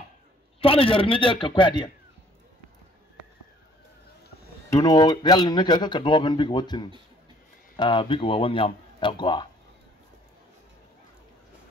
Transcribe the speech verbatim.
Tony Jarnija Kaquadia. Do know real Nika Dwarven big what in uh big one yam a goa.